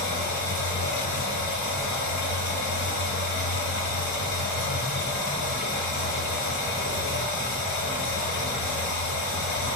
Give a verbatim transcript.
(no speech)